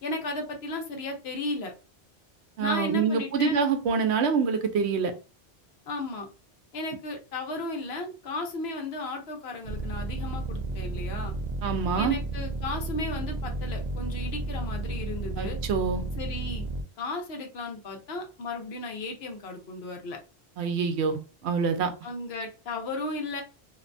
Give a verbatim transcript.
எனக்கு அத பத்திலாம் சரியா தெரியல. ஆ நான் என்ன நீங்க பண்ணிட்டேன் புதிதாக போனனால உங்களுக்கு தெரியல. ஆமா. எனக்கு டவரும் இல்ல. காசுமே வந்து ஆட்டோக்காரங்களுக்கு நான் அதிகமா குடுத்துட்டேன் இல்லையா? ஆமா. எனக்கு காசுமே வந்து பத்தல. கொஞ்சம் இடிக்கிற மாதிரி இருந்தது. அச்சோ! சரி, காசு எடுக்கலான்னு பார்த்தா, மறுபடியும் நான் ஏடிஎம் கார்டு கொண்டு வரல. ஐய்யய்யோ! அவ்வளோதான். அங்க டவரும் இல்ல.